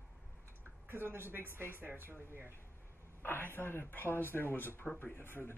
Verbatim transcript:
Because when there's a big space there, it's really weird. I thought a pause there was appropriate for the